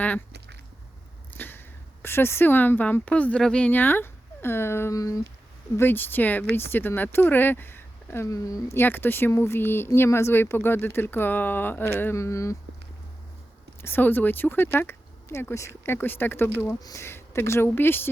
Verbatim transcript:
Przesyłam Wam pozdrowienia. Wyjdźcie, wyjdźcie do natury. Jak to się mówi, nie ma złej pogody, tylko są złe ciuchy, tak? Jakoś, jakoś tak to było. Także ubierzcie